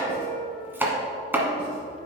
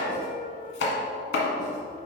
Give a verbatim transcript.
(no speech)